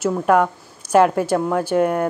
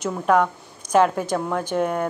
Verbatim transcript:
चिमटा, साइड पे चम्मच,